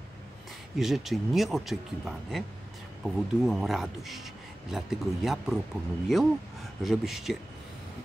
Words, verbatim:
I rzeczy nieoczekiwane powodują radość. Dlatego ja proponuję, żebyście